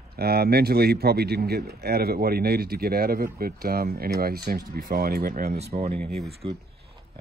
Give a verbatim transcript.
Uh, mentally, he probably didn't get out of it what he needed to get out of it, but um, anyway, he seems to be fine. He went round this morning and he was good.